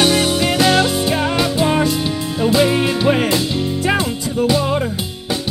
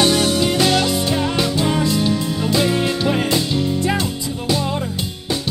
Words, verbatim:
(no speech)